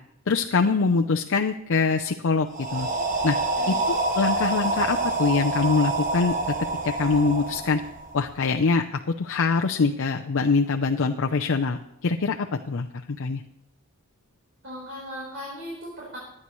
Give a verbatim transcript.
terus kamu memutuskan ke psikolog gitu loh. Nah, itu langkah-langkah apa tuh yang kamu lakukan, eee, ketika kamu memutuskan, "Wah kayaknya aku tuh harus nih ke ba minta bantuan profesional." Kira-kira apa tuh langkah-langkahnya? Langkah-langkahnya itu perta